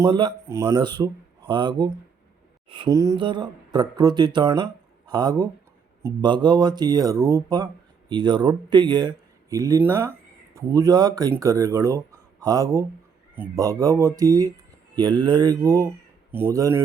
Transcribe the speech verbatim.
ನಿರ್ಮಲ ಮನಸ್ಸು ಹಾಗೂ ಸುಂದರ ಪ್ರಕೃತಿ ತಾಣ ಹಾಗೂ ಭಗವತಿಯ ರೂಪ, ಇದರೊಟ್ಟಿಗೆ ಇಲ್ಲಿನ ಪೂಜಾ ಕೈಂಕರ್ಯಗಳು ಹಾಗೂ ಭಗವತಿ ಎಲ್ಲರಿಗೂ ಮುದ